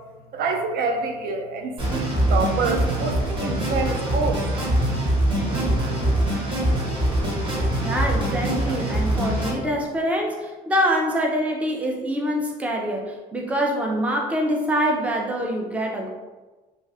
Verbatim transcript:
rising every year and seeing toppers posting inside posts. Yeah, exactly. And for NEET aspirants, the uncertainty is even scarier because one mark can decide whether you get a